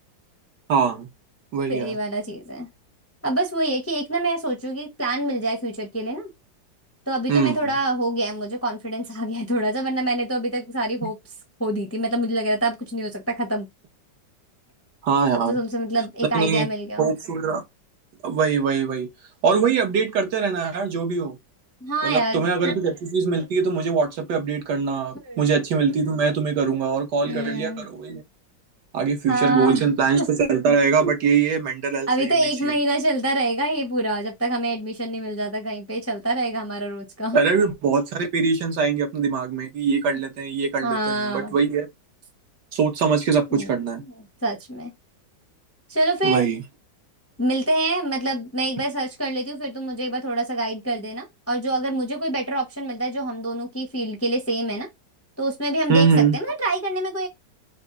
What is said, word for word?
हाँ, तो बढ़िया। ये वाला चीज है। अब बस वही है कि एक ना मैं सोचूं कि प्लान मिल जाए फ्यूचर के लिए ना। तो अभी तो मैं थोड़ा हम्म। हो गया है, मुझे कॉन्फिडेंस आ गया है थोड़ा सा, वरना मैंने तो अभी तक सारी होप्स खो दी थी, मतलब मुझे लग रहा था अब कुछ नहीं हो सकता, खत्म। हाँ अब तो यार। तुमसे मतलब एक नहीं, आइडिया मिल गया। होपफुल रहा। वही वही वही। और वही अपडेट करते रहना यार, जो भी हो। हाँ मतलब यार। तुम्हें अगर कुछ अच्छी चीज मिलती है तो मुझे व्हाट्सएप पे अपडेट करना। हम्म। मुझे अच्छी मिलती है तो मैं तुम्हें करूंगा, और कॉल कर लिया हम्म। करो, वही है। आगे फ्यूचर गोल्स हाँ। एंड प्लान्स तो चलता रहेगा, बट यही है, मेंटल हेल्थ अभी सही तो होनी एक चाहिए। महीना चलता रहेगा ये पूरा, जब तक हमें एडमिशन नहीं मिल जाता कहीं पे, चलता रहेगा हमारा रोज का। अरे भी बहुत सारे वेरिएशंस आएंगे अपने दिमाग में कि ये कर लेते हैं, ये कर लेते हैं, बट हाँ। वही है, सोच समझ के सब कुछ करना है। हम्म, सच में। चलो फिर वही। मिलते हैं, मतलब मैं एक बार सर्च कर लेती हूँ, फिर तुम मुझे एक बार थोड़ा सा गाइड कर देना, और जो अगर मुझे कोई बेटर ऑप्शन मिलता है जो हम दोनों की फील्ड के लिए सेम है ना, तो उसमें भी हम देख हम्म सकते हम्म। हैं, मतलब ट्राई करने में कोई